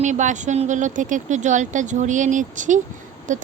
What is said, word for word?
আমি বাসনগুলো থেকে একটু জলটা ঝরিয়ে নিচ্ছি। তো